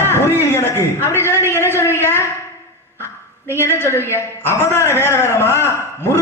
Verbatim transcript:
புரியல எனக்கு. அப்படி சொன்னா நீங்க என்ன சொல்லுவீங்க? நீங்க என்ன சொல்லுவீங்க? அவதாரம் வேற வேறமா?